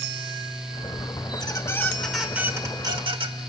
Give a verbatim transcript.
(no speech)